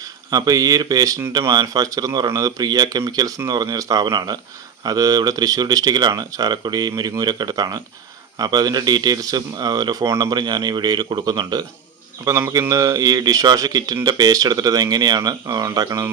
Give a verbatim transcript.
അപ്പോൾ ഈ ഒരു പേസ്റ്റിൻ്റെ മാനുഫാക്ചർ എന്ന് പറയുന്നത് പ്രിയ കെമിക്കൽസ് എന്ന് പറഞ്ഞൊരു സ്ഥാപനമാണ്. അത് ഇവിടെ തൃശ്ശൂർ ഡിസ്ട്രിക്റ്റിലാണ്, ചാലക്കുടി മുരിങ്ങൂരൊക്കെ അടുത്താണ്. അപ്പോൾ അതിൻ്റെ ഡീറ്റെയിൽസും അതുപോലെ ഫോൺ നമ്പറും ഞാൻ ഈ വീഡിയോയിൽ കൊടുക്കുന്നുണ്ട്. അപ്പോൾ നമുക്കിന്ന് ഈ ഡിഷ് വാഷ് കിറ്റിൻ്റെ പേസ്റ്റ് എടുത്തിട്ട് അത് എങ്ങനെയാണ് ഉണ്ടാക്കണമെന്ന്